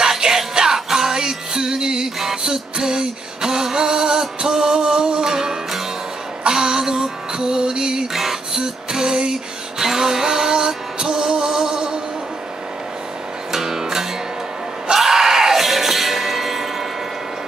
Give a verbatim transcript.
んだ。あいつにステイハート、あの子にステイハート。